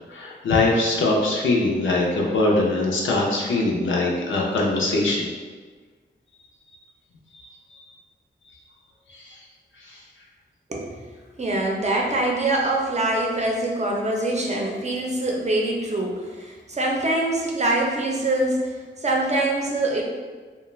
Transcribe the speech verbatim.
Life stops feeling like a burden and starts feeling like a conversation. Yeah, that idea of life as a conversation feels very true. Sometimes life listens, sometimes